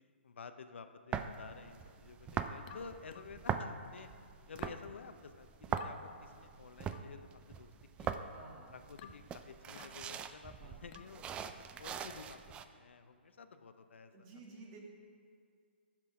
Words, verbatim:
बात है जो आप बता रहे हैं चीज़ों को लेके तो ऐसा भी ना आपने कभी ऐसा हुआ है आपके साथ कि जैसे आपको किसी ने ऑनलाइन जो है आपसे दोस्ती की और आपको देखिए काफ़ी अच्छा लगे जब आप ऑनलाइन में हो और कोई दोस्त नहीं है, वो मेरे साथ तो बहुत होता है ऐसा जी, जी, काफ़ी। देख